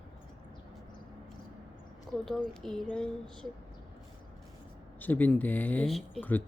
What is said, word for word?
구독 이런 십 십인데 이십, 그렇지.